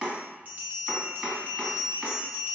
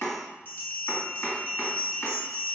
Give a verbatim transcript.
(no speech)